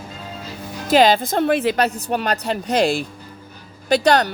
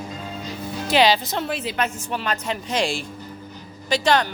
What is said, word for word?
Yeah, for some reason it basically won my ten p. But don't